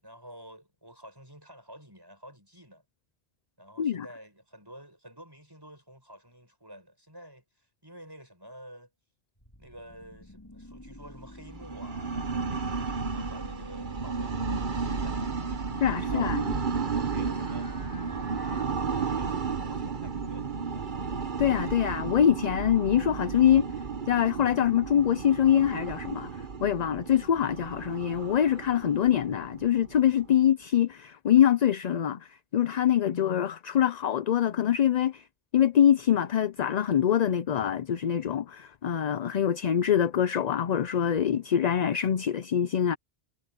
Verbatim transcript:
然后我好声音看了好几年好几季呢。然后现对呀，在很多很多明星都是从好声音出来的。现在因为那个什么，那个是说据说什么黑幕啊，然后类似这种，就导致这个好歌手很多弃养，是啊，是啊，所以到对现在所以很多淘汰就越多，对呀，对呀。我以前你一说好声音，叫后来叫什么中国新声音还是叫什么，我也忘了。最初好像叫好声音，我也是看了很多年的，就是特别是第一期，我印象最深了，就是他那个就是出来好多的，可能是因为因为第一期嘛，他攒了很多的那个就是那种呃很有潜质的歌手啊，或者说其冉冉升起的新星啊。